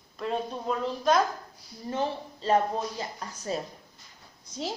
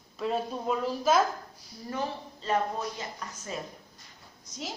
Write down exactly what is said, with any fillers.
pero tu voluntad no la voy a hacer, ¿sí?